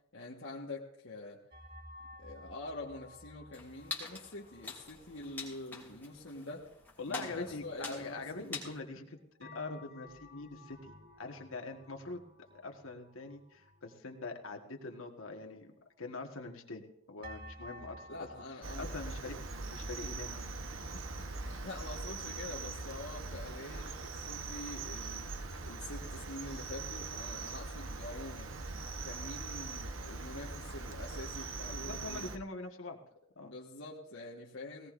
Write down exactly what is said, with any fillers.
يعني انت عندك اقرب منافسينه كان مين؟ كان السيتي. السيتي الموسم ده والله عجبتني عجبتني الجمله دي، فكره اقرب المنافسين مين؟ السيتي. عارف انت انت المفروض ارسنال الثاني، بس انت عديت النقطه، يعني كان ارسنال مش تاني، هو مش مهم ارسنال لا اصلا، انا ارسنال مش فريق مش فريق ينافس. لا ما اقصدش كده، بس هو فعليا السيتي الست سنين اللي فاتوا انا اقصد بعموم كان مين المنافس الاساسي بتاع بالظبط، هما الاثنين هما بينافسوا بعض. اه بالظبط يعني فاهم.